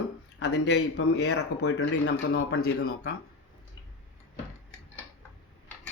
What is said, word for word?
അതിൻ്റെ ഇപ്പം എയറൊക്കെ പോയിട്ടുണ്ട്. ഇനി നമുക്കൊന്ന് ഓപ്പൺ ചെയ്ത് നോക്കാം.